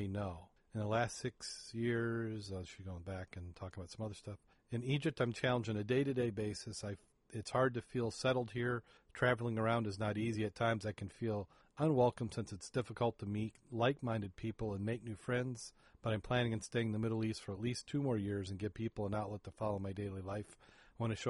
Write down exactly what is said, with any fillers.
No. In the last six years, I should go back and talk about some other stuff. In Egypt, I'm challenged on a day-to-day basis. I, it's hard to feel settled here. Traveling around is not easy. At times, I can feel unwelcome since it's difficult to meet like-minded people and make new friends. But I'm planning on staying in the Middle East for at least two more years and give people an outlet to follow my daily life. I want to show